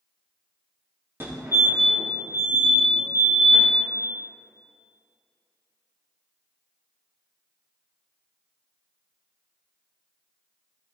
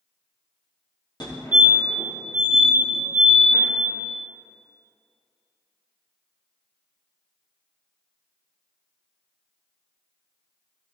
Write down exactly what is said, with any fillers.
(no speech)